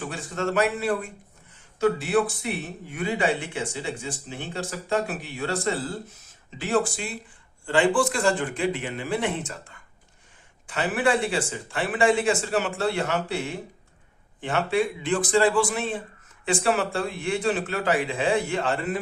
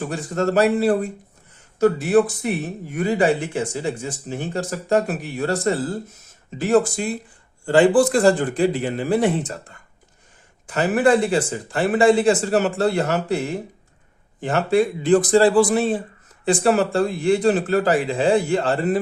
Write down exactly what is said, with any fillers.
क्योंकि इसके साथ बाइंड नहीं होगी। तो डीऑक्सी यूरिडाइलिक एसिड एग्जिस्ट नहीं कर सकता क्योंकि यूरासिल डीऑक्सी राइबोज के साथ जुड़ के डीएनए में नहीं जाता। थाइमिडाइलिक एसिड, थाइमिडाइलिक एसिड का मतलब यहाँ पे यहाँ पे डीऑक्सी राइबोज नहीं है, इसका मतलब ये जो न्यूक्लियोटाइड है ये आरएनए